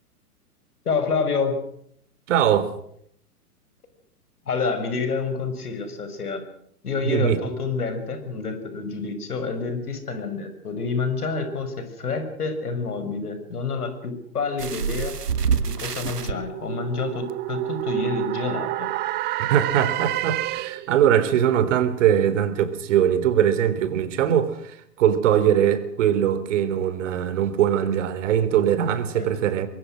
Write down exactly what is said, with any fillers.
Ciao Flavio, Ciao, allora mi devi dare un consiglio stasera. Io ieri ho dimmi. tolto un dente, un dente per giudizio, e il dentista mi ha detto devi mangiare cose fredde e morbide. Non ho la più pallida idea di cosa mangiare. Ho mangiato per tutto ieri gelato. Allora, ci sono tante, tante opzioni. Tu, per esempio, cominciamo col togliere quello che non, non puoi mangiare. Hai intolleranze, prefere-